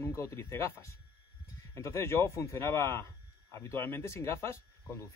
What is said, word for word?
nunca utilicé gafas. Entonces yo funcionaba habitualmente sin gafas, conducía